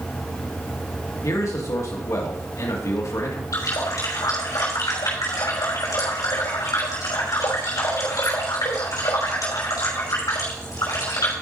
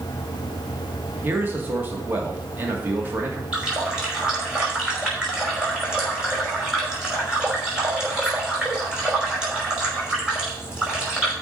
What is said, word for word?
Here is a source of wealth and a field for entry.